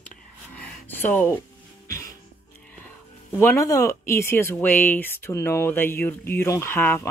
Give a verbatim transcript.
So one of the easiest ways to know that you you don't have